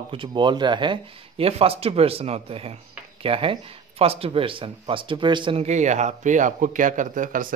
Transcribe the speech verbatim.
कुछ बोल रहा है, ये फर्स्ट पर्सन होते हैं। क्या है? First person. फर्स्ट पर्सन के यहाँ पे आपको क्या करते कर